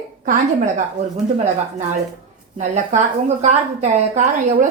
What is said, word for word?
காஞ்ச மிளகாய் ஒரு குண்டு மிளகாய் நாலு, நல்ல கா உங்கள் காரத்துக்கு காரம் எவ்வளோ